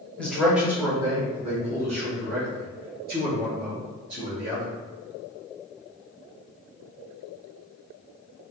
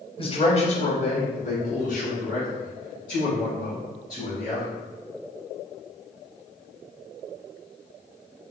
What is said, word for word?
His directions were obeyed, and they pulled ashore directly, two in one boat, two in the other.